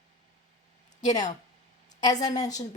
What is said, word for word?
you know, as I mentioned